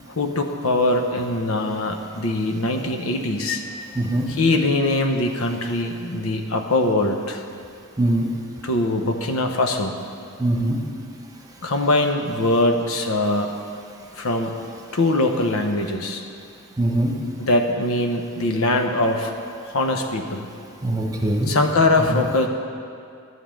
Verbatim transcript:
who took power in uh, the nineteen eighties, he renamed the country the Upper World to Burkina Faso, combined words uh, from two local languages that mean the land of honest people. Okay. Sankara focused